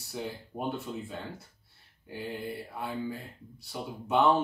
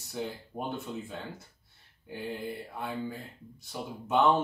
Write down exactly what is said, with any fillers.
It's a wonderful event. Uh, I'm uh, sort of bound